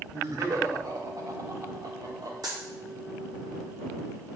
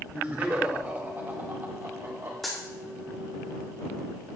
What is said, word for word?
(no speech)